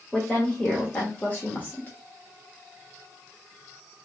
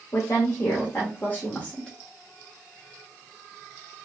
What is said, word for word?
With them here, with that fleshy muscle.